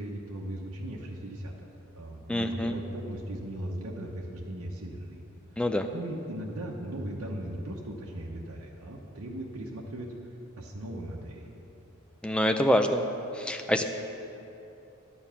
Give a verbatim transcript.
литового излучения в шестидесятых, а, Мгм. это полностью изменило взгляды на происхождение Вселенной. Ну да. Ну и иногда новые данные не просто уточняют детали, а требуют пересматривать основы модели. Но это важно. А с